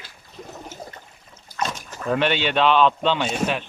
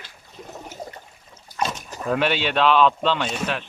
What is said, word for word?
Ömer'e daha atlama yeter.